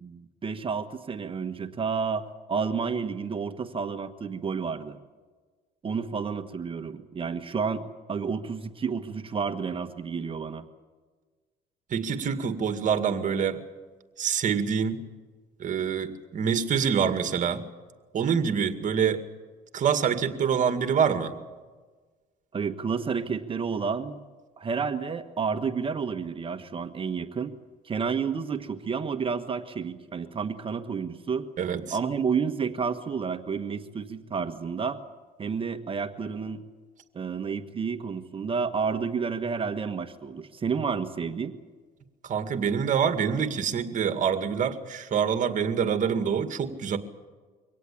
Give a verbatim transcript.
beş altı sene önce ta Almanya Ligi'nde orta sahadan attığı bir gol vardı. Onu falan hatırlıyorum. Yani şu an otuz iki otuz üç vardır en az gibi geliyor bana. Peki Türk futbolculardan böyle sevdiğin e, Mesut Özil var mesela. Onun gibi böyle klas hareketleri olan biri var mı? Hayır, klas hareketleri olan herhalde Arda Güler olabilir ya şu an en yakın. Kenan Yıldız da çok iyi ama o biraz daha çevik. Hani tam bir kanat oyuncusu. Evet. Ama hem oyun zekası olarak böyle Mesut Özil tarzında hem de ayaklarının e, naifliği konusunda Arda Güler aga herhalde en başta olur. Senin var mı sevdiğin? Kanka benim de var. Benim de kesinlikle Arda Güler. Şu aralar benim de radarımda o. Çok güzel